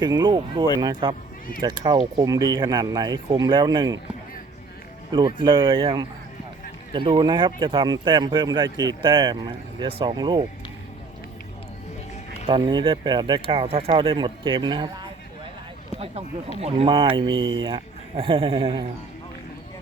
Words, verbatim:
ถึงลูกด้วยนะครับจะเข้าคุมดีขนาดไหนคุมแล้วหนึ่งหลุดเลยครับจะดูนะครับจะทำแต้มเพิ่มได้กี่แต้มเดี๋ยวสองลูกตอนนี้ได้แปดได้เก้าถ้าเข้าได้หมดเกมนะครับไม่มีอ่ะ